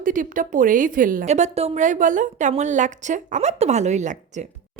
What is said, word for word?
টিপটা পরেই ফেললাম। এবার তোমরাই বলো কেমন লাগছে, আমার তো ভালোই লাগছে।